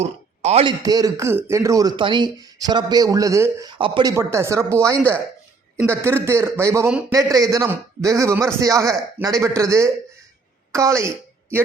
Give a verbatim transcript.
ஆழித்தேருக்கு என்று ஒரு தனி சிறப்பே உள்ளது. அப்படிப்பட்ட சிறப்பு வாய்ந்த இந்த திருத்தேர் வைபவம் நேற்றைய தினம் வெகு விமர்சையாக நடைபெற்றது. காலை